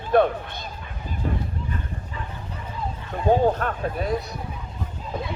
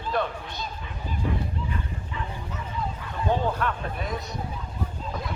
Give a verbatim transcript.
don't. So what will happen is